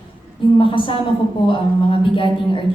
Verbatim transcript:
Yung makasama ko po ang mga bigating